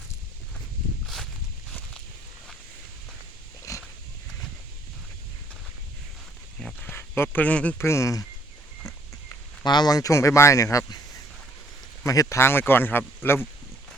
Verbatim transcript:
รถเพิ่งเพิ่งมาวังช่วงบ่ายๆเนี่ยครับมาเฮ็ดทางไว้ก่อนครับแล้ว